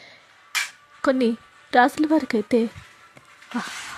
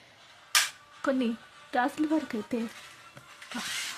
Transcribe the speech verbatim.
కొన్ని రాసుల వారికి అయితే